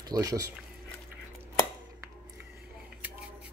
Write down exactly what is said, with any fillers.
Delicious.